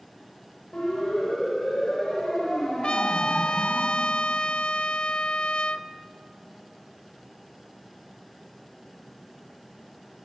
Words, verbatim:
(no speech)